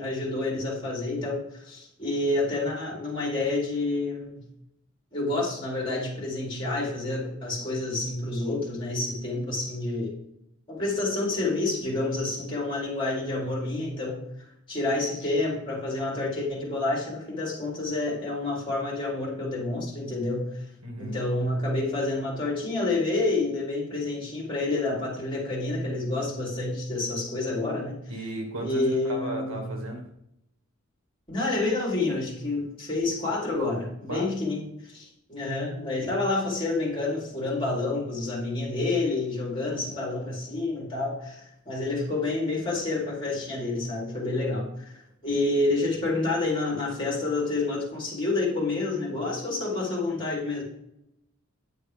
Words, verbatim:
ajudou eles a fazer, então, e até na, numa ideia de, eu gosto, na verdade, de presentear e fazer as coisas assim para os outros, né, esse tempo assim de, uma prestação de serviço, digamos assim, que é uma linguagem de amor minha, então, tirar esse tempo para fazer uma tortinha de bolacha, no fim das contas, é, é uma forma de amor que eu demonstro, entendeu? Uhum. Então, acabei fazendo uma tortinha, levei, levei presentinho para ele da Patrulha Canina, que eles gostam bastante dessas coisas agora, né? E quantos anos você tava fazendo? Não, ele é bem novinho, acho que fez quatro agora, bem pequenininho. Uhum. Daí ele tava lá faceiro, brincando, furando balão com os amiguinhos dele, jogando esse balão pra cima e tal. Mas ele ficou bem, bem faceiro com a festinha dele, sabe? Foi bem legal. E deixa eu te perguntar, daí na, na festa da tua irmã, tu conseguiu daí comer os negócios ou só passou vontade mesmo?